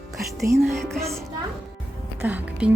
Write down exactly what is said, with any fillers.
Картина якась. Так,